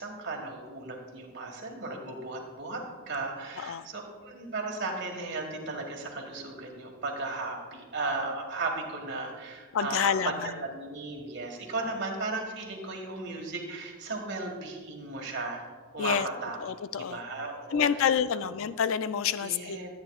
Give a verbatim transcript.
ka, nauulam yung muscle mo, nagbubuhat-buhat ka. Oo. So, para sa'kin healthy talaga sa kalusugan yung pagha-hobby, ah, hobby ko na, ah, Paghahalaman. pagtatanim, yes. Ikaw naman parang feeling ko yung music sa well-being mo siya Yes, totoo, pumapatawag, 'di totoo. ba? Sa Oo. mental ano, mental and emotional state. Yes.